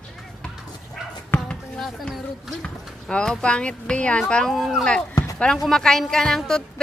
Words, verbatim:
Lasa ng root beer. Oo, pangit ba yan? Parang, parang kumakain ka ng toothpaste.